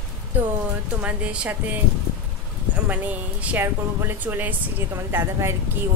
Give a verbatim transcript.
তো তোমাদের সাথে মানে শেয়ার করবো বলে চলে এসেছি যে তোমাদের দাদাভাইয়ের কি